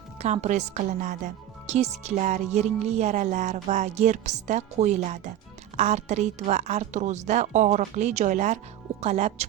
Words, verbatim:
kompress qilinadi. Kesklar, yiringli yaralar va gerpsda qo'yiladi. Artrit va artrozda og'riqli joylar uqalab chiqadi.